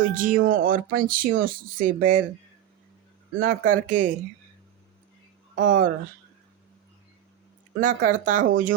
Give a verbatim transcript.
जीवों और पंछियों से बैर न करके और न करता हो, जो